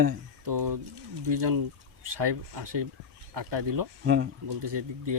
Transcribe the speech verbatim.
তো দুইজন সাহেব আসে আটকা দিল, বলতেছে এদিক দিয়ে